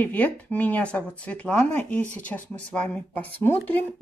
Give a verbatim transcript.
Привет, меня зовут Светлана, и сейчас мы с вами посмотрим